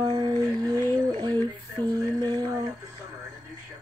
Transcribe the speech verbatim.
Are you a female?